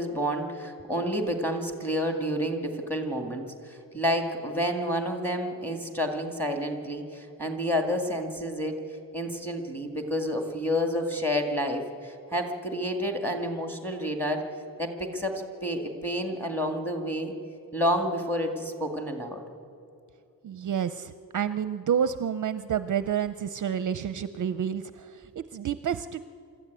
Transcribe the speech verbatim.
This bond only becomes clear during difficult moments, like when one of them is struggling silently and the other senses it instantly because of years of shared life, have created an emotional radar that picks up pa- pain along the way long before it is spoken aloud. Yes, and in those moments, the brother and sister relationship reveals its deepest